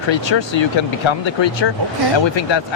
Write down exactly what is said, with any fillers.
creature, so you can become the creature. Okay. And we think that's